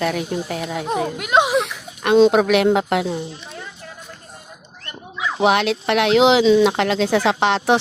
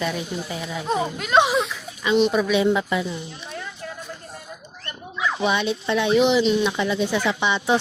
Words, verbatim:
Tarik yung pera. Ito yun. Ang problema pa nun, wallet pala yun, nakalagay sa sapatos.